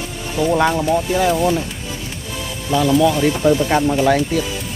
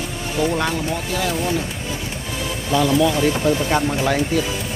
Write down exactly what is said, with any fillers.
cô lang là mọ tí đây ôn này là là mọ đi tớiประกันมากับแรงtiết